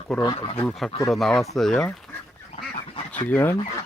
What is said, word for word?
밖으로, 물 밖으로 나왔어요. 지금